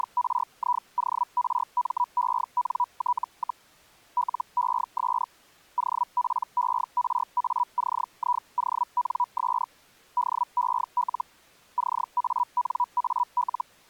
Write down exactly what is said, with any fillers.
(no speech)